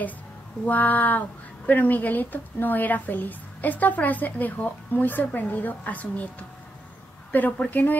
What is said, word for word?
¡Wow! Pero Miguelito no era feliz. Esta frase dejó muy sorprendido a su nieto. ¿Pero por qué no era